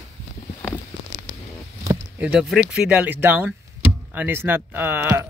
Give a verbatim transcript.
If the brake pedal is down and it's not uh,